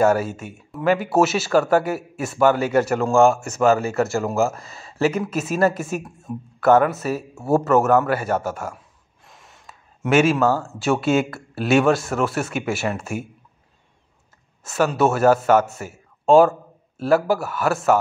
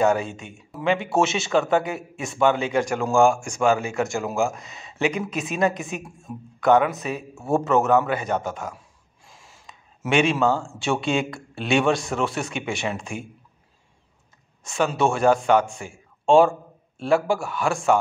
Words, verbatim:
जा रही थी। मैं भी कोशिश करता कि इस बार लेकर चलूँगा इस बार लेकर चलूँगा लेकिन किसी न किसी कारण से वो प्रोग्राम रह जाता था। मेरी माँ, जो कि एक लीवर सिरोसिस की पेशेंट थी सन दो हज़ार सात से, और लगभग हर साल